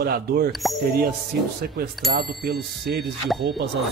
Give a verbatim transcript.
O morador teria sido sequestrado pelos seres de roupas azuis.